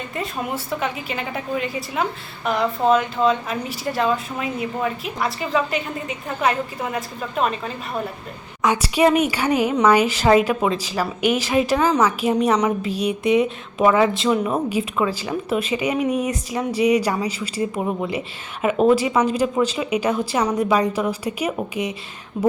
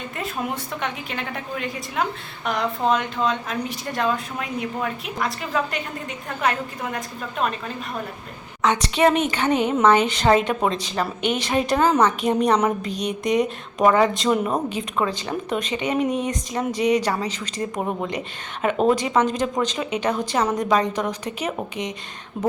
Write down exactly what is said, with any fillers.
এতে সমস্ত কালকে কেনাকাটা করে রেখেছিলাম ফল ঠল আর মিষ্টিটা যাওয়ার সময় নেবো আর কি। আজকের ব্লগটা এখান থেকে দেখতে থাকো। আই হোপ কি তোমাদের আজকের ব্লগটা অনেক অনেক ভালো লাগবে। আজকে আমি এখানে মায়ের শাড়িটা পরেছিলাম। এই শাড়িটা না মাকে আমি আমার বিয়েতে পরার জন্য গিফট করেছিলাম, তো সেটাই আমি নিয়ে এসেছিলাম যে জামাই ষষ্ঠীতে পরবো বলে। আর ও যে পাঞ্জাবিটা পরেছিল এটা হচ্ছে আমাদের বাড়ির তরফ থেকে ওকে